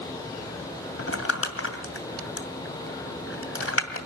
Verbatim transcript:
(no speech)